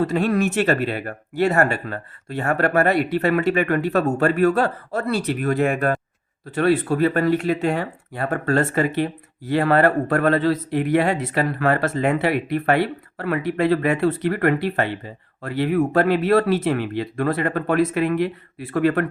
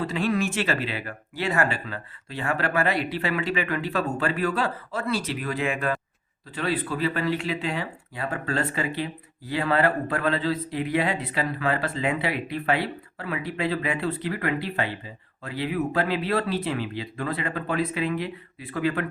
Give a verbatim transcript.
उतना ही नीचे का भी रहेगा, ये ध्यान रखना। तो यहाँ पर हमारा eighty five multiply twenty five ऊपर भी होगा और नीचे भी हो जाएगा। तो चलो इसको भी अपन लिख लेते हैं यहाँ पर प्लस करके। ये हमारा ऊपर वाला जो एरिया है जिसका हमारे पास लेंथ है एट्टी फाइव और मल्टीप्लाई जो ब्रेथ है उसकी भी ट्वेंटी फाइव है, और ये भी ऊपर में भी है और नीचे में भी है, तो दोनों साइड अपन पॉलिश करेंगे। तो इसको भी अपन